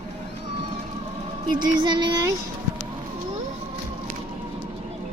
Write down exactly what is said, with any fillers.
Itu sana guys.